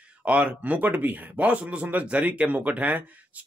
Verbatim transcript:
और मुकुट भी हैं, बहुत सुंदर सुंदर जरी के मुकुट हैं।